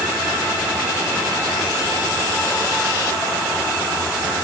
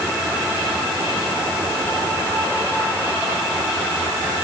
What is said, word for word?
(no speech)